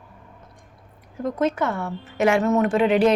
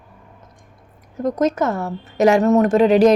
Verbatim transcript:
இப்போ குயிக்காக எல்லாருமே மூணு பேரும் ரெடி